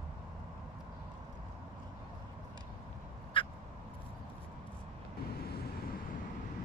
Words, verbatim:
(no speech)